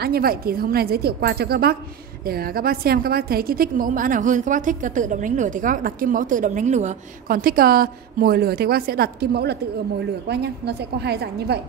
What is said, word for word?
À, như vậy thì hôm nay giới thiệu qua cho các bác để các bác xem, các bác thấy cái thích mẫu mã nào hơn. Các bác thích uh, tự động đánh lửa thì các bác đặt kim mẫu tự động đánh lửa, còn thích uh, mồi lửa thì các bác sẽ đặt kim mẫu là tự mồi lửa qua nhá. Nó sẽ có hai dạng như vậy.